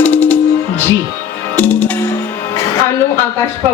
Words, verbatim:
G. Anong Akash